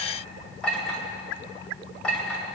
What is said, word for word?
(no speech)